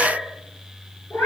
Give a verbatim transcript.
(no speech)